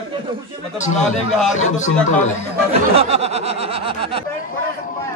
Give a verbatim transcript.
मतलब बुला लेंगे, हार गए तो सीधा खा लेंगे।